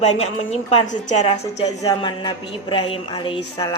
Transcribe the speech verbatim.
banyak menyimpan sejarah sejak zaman Nabi Ibrahim alaihissalam.